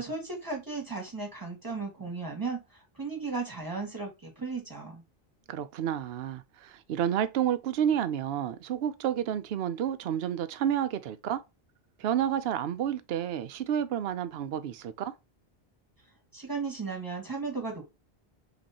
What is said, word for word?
솔직하게 자신의 강점을 공유하면 분위기가 자연스럽게 풀리죠. 그렇구나. 이런 활동을 꾸준히 하면 소극적이던 팀원도 점점 더 참여하게 될까? 변화가 잘 안 보일 때 시도해 볼 만한 방법이 있을까? 시간이 지나면 참여도가